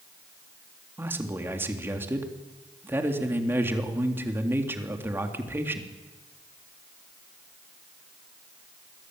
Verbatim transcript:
Possibly, I suggested, that is in a measure owing to the nature of their occupation.